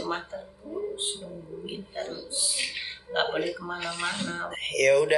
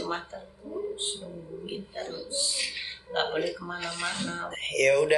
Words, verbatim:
Cuma terus nungguin terus, nggak boleh kemana-mana. Ya udah.